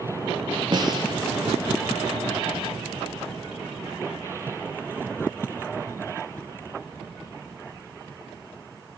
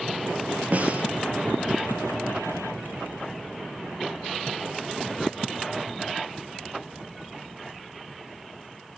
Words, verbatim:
(no speech)